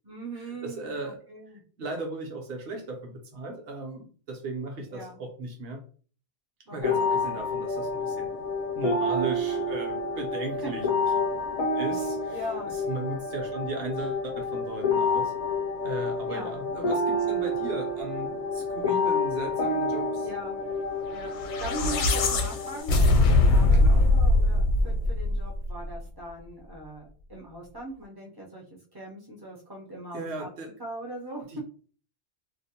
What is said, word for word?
Das, Mhm, äh okay. leider wurde ich auch sehr schlecht dafür bezahlt, ähm, deswegen mache ich das Ja. auch nicht mehr. Mal ganz Okay. abgesehen davon, dass das 'n bisschen moralisch, äh, bedenklich ist. Ja. Es man nutzt ja schon die Einsamkeit von Leuten aus. Äh, aber ja. Ja. Was gibt's denn bei dir an skurrilen, seltsamen Jobs? Ja, ja. Darf ich noch kurz nachfragen, bei welchem Arbeitgeber oder für für den Job war das dann, äh, im Ausland? Man denkt ja, solche Scams und so, das kommt immer aus Ja, d Afrika oder so. die